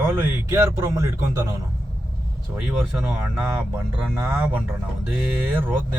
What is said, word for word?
ಯಾವಾಗಲೂ ಈ K R ಪುರಮಲ್ಲಿ ಇಟ್ಕೊತಾನ ಅವನು. ಸೊ ಈ ವರ್ಷನೂ ಅಣ್ಣ ಬಂಡ್ರಣ್ಣ ಬಂಡ್ರಣ್ಣ ಒಂದೇ ರೋದನೆ